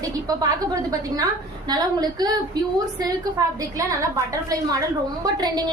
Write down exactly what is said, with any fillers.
இப்போ பார்க்க போறது பாத்தீங்கன்னா நல்லா உங்களுக்கு பியூர் சில்க் ஃபேப்ரிக்ல நல்லா பட்டர்ஃப்ளை மாடல் ரொம்ப ட்ரெண்டிங்